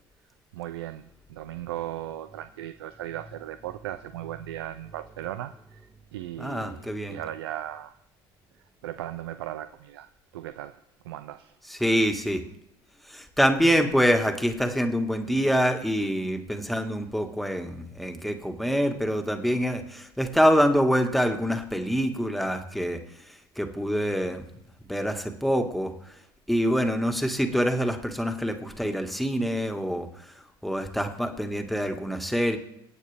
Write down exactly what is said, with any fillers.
Muy bien, domingo tranquilito. He salido a hacer deporte, hace muy buen día en Barcelona Ah, y, qué y bien. ahora ya preparándome para la comida. ¿Tú qué tal? ¿Cómo andas? Sí, sí. También pues aquí está haciendo un buen día y pensando un poco en, en qué comer, pero también he, he estado dando vuelta a algunas películas que, que pude ver hace poco. Y bueno, no sé si tú eres de las personas que le gusta ir al cine o, o estás pa- pendiente de alguna serie.